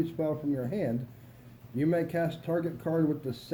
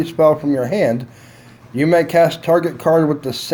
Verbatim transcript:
spell from your hand. You may cast target card with the